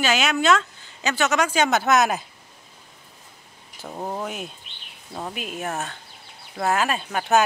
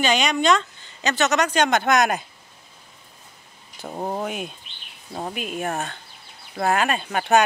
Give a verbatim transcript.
Nhà em nhá. Em cho các bác xem mặt hoa này. Trời ơi, nó bị uh, lóa này, mặt hoa